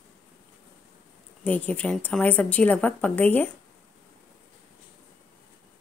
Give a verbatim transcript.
देखिए फ्रेंड्स, हमारी सब्जी लगभग पक गई है।